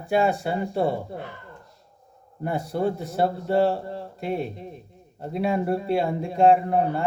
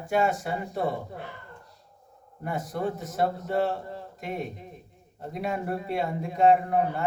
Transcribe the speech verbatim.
સાચા સંતો ના શુદ્ધ શબ્દથી અજ્ઞાન રૂપી અંધકારનો નાશ